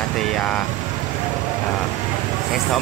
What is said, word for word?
thì à, à, sáng sớm